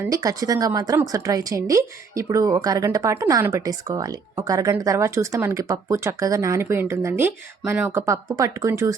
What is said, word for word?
అండి, ఖచ్చితంగా మాత్రం ఒకసారి ట్రై చేయండి. ఇప్పుడు ఒక అరగంట పాటు నానబెట్టేసుకోవాలి. ఒక అరగంట తర్వాత చూస్తే మనకి పప్పు చక్కగా నానిపోయి ఉంటుందండి. మనం ఒక పప్పు పట్టుకొని చూస్తే